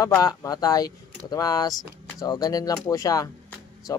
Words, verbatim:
Baba, mga tay. So, tumaas. So, ganun lang po siya. So,